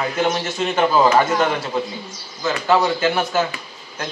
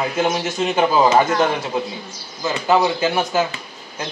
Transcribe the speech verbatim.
तिला म्हणजे सुनीत्रा पवार अजितदादांच्या पत्नी. बरं, का बरं त्यांनाच का?